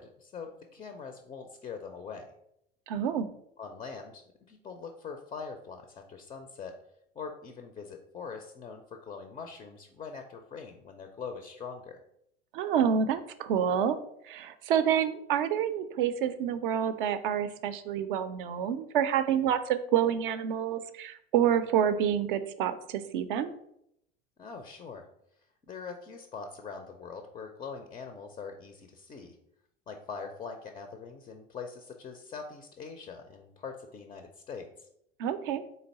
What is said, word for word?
so the cameras won't scare them away. Oh. On land, people look for fireflies after sunset, or even visit forests known for glowing mushrooms right after rain when their glow is stronger. Oh, that's cool. So then, are there any places in the world that are especially well known for having lots of glowing animals or for being good spots to see them? Oh, sure. There are a few spots around the world where glowing animals are easy to see, like firefly gatherings in places such as Southeast Asia and parts of the United States. Okay.